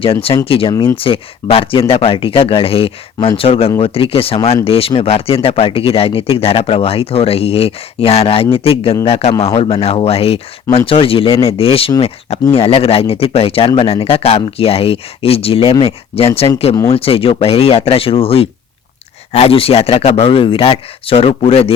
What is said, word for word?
जनसंघ की जमीन से भारतीय जनता पार्टी का गढ़ है। मंदसौर गंगोत्री के समान देश में भारतीय जनता पार्टी की राजनीतिक धारा प्रवाहित हो रही है। यहाँ राजनीतिक गंगा का माहौल बना हुआ है। मंदसौर जिले ने देश में अपनी अलग राजनीतिक पहचान बनाने का काम किया है। इस जिले में जनसंघ के मूल से जो पहली यात्रा शुरू हुई, आज उस यात्रा का भव्य विराट स्वरूप पूरे